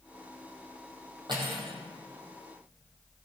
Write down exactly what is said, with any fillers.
(no speech)